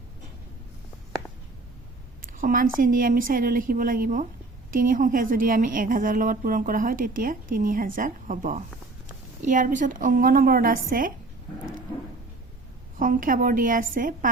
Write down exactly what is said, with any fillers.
সমান চিন দি আমি সাইডৰ লিখিব লাগিব তিনি সংখ্যা যদি আমি এক হাজাৰ লগত পূৰণ কৰা হয় তেতিয়া তিনি হাজাৰ হ'ব ইয়াৰ পিছত অংক নম্বৰত আছে সংখ্যাবোৰ দিয়া আছে